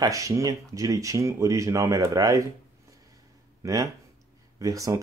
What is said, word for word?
caixinha, direitinho, original Mega Drive, né? Versão